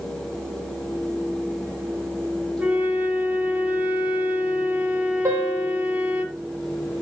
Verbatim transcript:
(no speech)